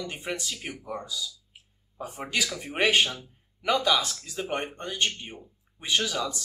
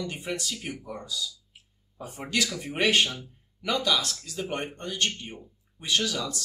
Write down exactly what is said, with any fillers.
different C P U cores. But for this configuration, no task is deployed on the G P U, which results